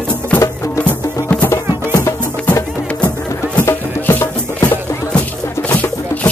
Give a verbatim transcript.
(no speech)